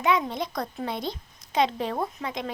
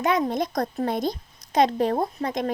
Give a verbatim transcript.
ಅದಾದಮೇಲೆ ಕೊತ್ತಂಬರಿ, ಕರಿಬೇವು ಮತ್ತು